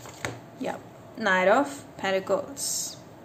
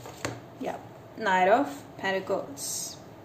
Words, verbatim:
Yeah, Knight of Pentacles.